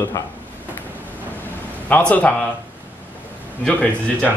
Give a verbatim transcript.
侧躺，然后侧躺呢，你就可以直接这样。